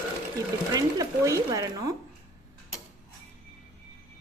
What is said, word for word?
இப்படி ஃப்ரண்ட்ல போய் வரணும்.